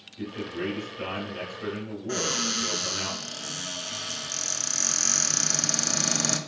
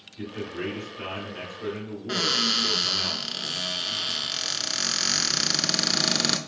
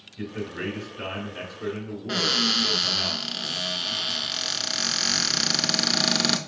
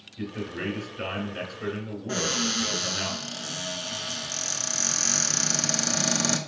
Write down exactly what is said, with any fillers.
Get the greatest diamond expert in the world will come out.